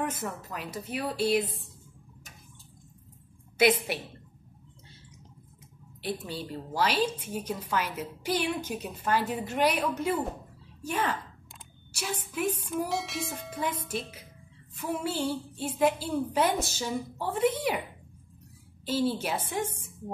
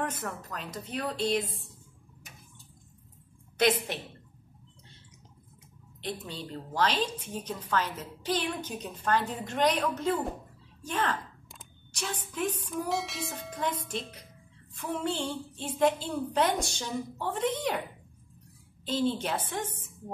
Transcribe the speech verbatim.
personal point of view is this thing. It may be white, you can find it pink, you can find it gray or blue. Yeah, just this small piece of plastic for me is the invention of the year. Any guesses?